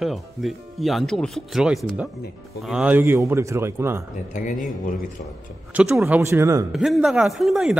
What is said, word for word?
근데 이 안쪽으로 쑥 들어가 있습니다. 네. 아 여기 오버랩 들어가 있구나. 네, 당연히 오버랩이 들어갔죠. 저쪽으로 가보시면은 휀다가 상당히